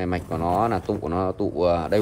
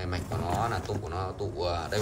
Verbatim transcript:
Mạch của nó là tung của nó tụ đây